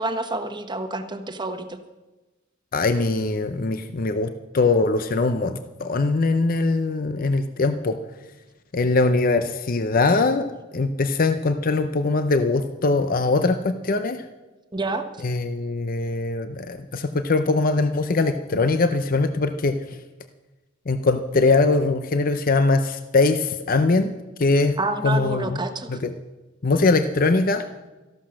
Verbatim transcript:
banda favorita o cantante favorito? Ay, mi, mi, mi gusto evolucionó un montón en el, en el tiempo. En la universidad empecé a encontrarle un poco más de gusto a otras cuestiones. ¿Ya? Eh, empecé a escuchar un poco más de música electrónica, principalmente porque encontré algo, un género que se llama Space Ambient, que es Ah, no, no lo como cacho. lo que, música electrónica